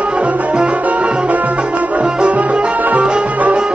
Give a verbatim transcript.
(no speech)